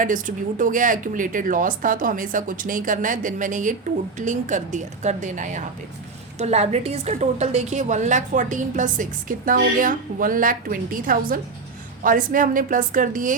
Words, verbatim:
Distribute हो गया, accumulated loss था, तो हमेशा कुछ नहीं करना है। देन मैंने ये टोटलिंग कर दिया कर देना है यहाँ पे। तो लायबिलिटीज़ का टोटल देखिए one lakh fourteen plus six कितना हो गया, वन लाख ट्वेंटी थाउजेंड, और इसमें हमने प्लस कर दिए